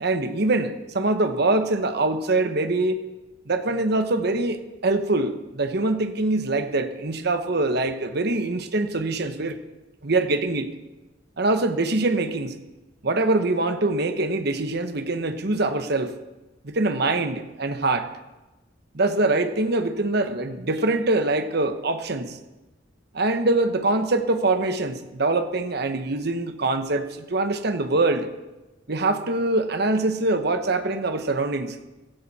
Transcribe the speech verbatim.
And even some of the works in the outside, maybe that one is also very helpful. The human thinking is like that, instead of uh, like very instant solutions where we are getting it. And also decision makings, whatever we want to make any decisions, we can uh, choose ourselves within a mind and heart. That's the right thing uh, within the uh, different uh, like uh, options. And uh, the concept of formations, developing and using concepts to understand the world, we have to analyze uh, what's happening in our surroundings.